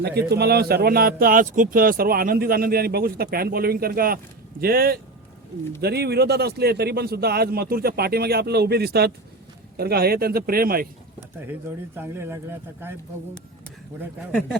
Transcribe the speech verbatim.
नक्की तुम्हाला सर्वांना आता आज खूप सर्व आनंदित आनंदी आणि बघू शकता फॅन फॉलोविंग कारण का जे जरी विरोधात असले तरी पण सुद्धा आज मथुरच्या पाठीमागे आपल्याला उभे दिसतात कारण का हे त्यांचं प्रेम आहे. आता हे जोडी चांगले लागले आता काय बघू पुढे काय